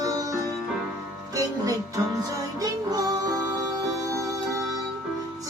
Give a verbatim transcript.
經歷重聚的愛。